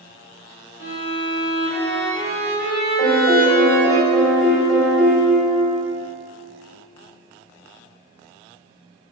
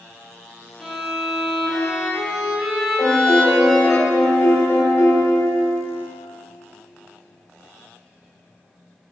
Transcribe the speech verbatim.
(no speech)